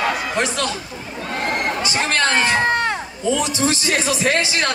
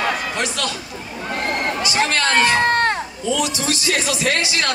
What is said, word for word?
벌써 지금이 한 오후 두 시에서 세 시나